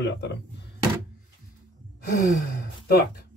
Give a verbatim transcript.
Так.